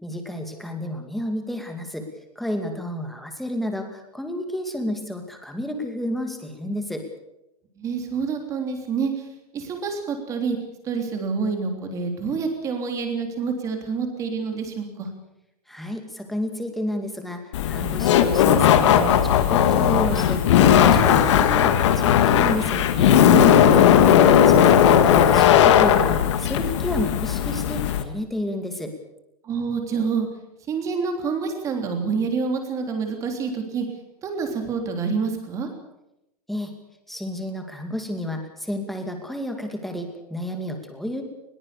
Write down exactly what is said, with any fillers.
短い時間でも目を見て話す、声のトーンを合わせるなど、コミュニケーションの質を高める工夫もしているんです。えー、そうだったんですね。忙しかったり、ストレスが多い中でどうやって思いやりの気持ちを保っているのでしょうか。はい、そこについてなんですが、看護師や医師サポートの情報共有をして、緊張感を感じられるんですよね。自分の仕事をセルフケアも意識して取り入れているんです。ああ、じゃあ、新人の看護師さんが思いやりを持つのが難しいとき、どんなサポートがありますか？ええ、新人の看護師には先輩が声をかけたり、悩みを共有